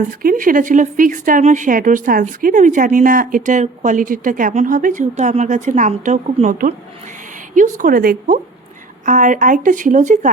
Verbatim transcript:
Sunscreen, সেটা ছিল fixed derma শ্যাডোর sunscreen. আমি জানি না এটার কোয়ালিটিটা কেমন হবে, যেহেতু আমার কাছে নামটাও খুব নতুন, ইউজ করে দেখব। আর আরেকটা ছিল যে